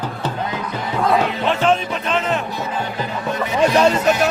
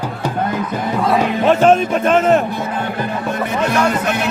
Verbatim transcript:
आजादी बचाने आजादी